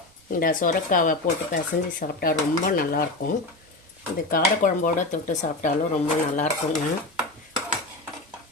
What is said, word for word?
இந்த சொரக்காவை போட்டு பிசைஞ்சு சாப்பிட்டா ரொம்ப நல்லாயிருக்கும். இந்த காரக்குழம்போடு தொட்டு சாப்பிட்டாலும் ரொம்ப நல்லாயிருக்குங்க.